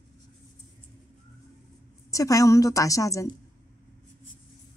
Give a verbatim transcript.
这排我们都打下针。